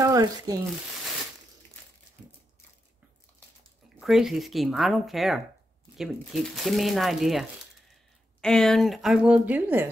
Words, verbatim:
color scheme. Crazy scheme. I don't care. Give, give, give me an idea. And I will do this.